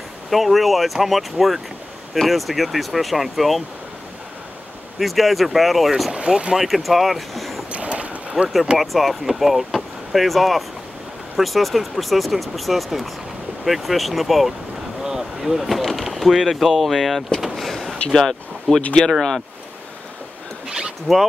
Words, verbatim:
don't realize how much work it is to get these fish on film. These guys are battlers. Both Mike and Todd work their butts off in the boat. Pays off. Persistence, persistence, persistence. Big fish in the boat. Oh, beautiful. Way to go, man. You got, what'd you get her on? Well,